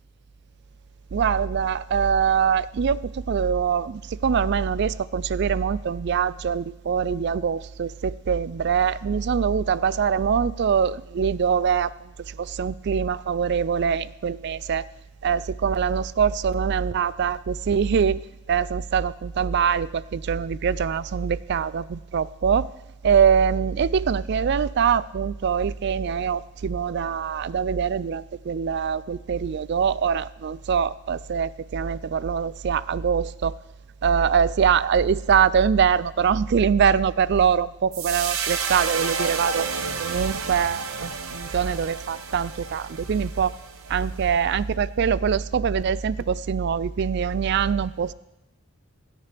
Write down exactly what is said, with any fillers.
Guarda, eh, io purtroppo dovevo, siccome ormai non riesco a concepire molto un viaggio al di fuori di agosto e settembre, mi sono dovuta basare molto lì dove appunto ci fosse un clima favorevole in quel mese. Eh, siccome l'anno scorso non è andata così, eh, sono stata appunto a Bali, qualche giorno di pioggia me la sono beccata purtroppo. Ehm, E, dicono che in realtà appunto il Kenya è ottimo da, da vedere durante quel, quel periodo. Ora non so eh, se effettivamente per loro sia agosto, eh, eh, sia estate o inverno, però anche l'inverno per loro, un po' come la nostra estate, voglio dire, vado comunque in zone dove fa tanto caldo, quindi un po' anche, anche per quello, poi lo scopo è vedere sempre posti nuovi, quindi ogni anno un po'